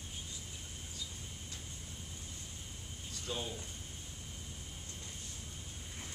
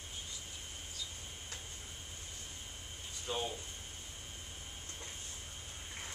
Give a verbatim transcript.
So